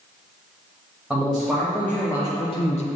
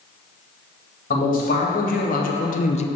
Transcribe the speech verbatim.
A most powerful geological tools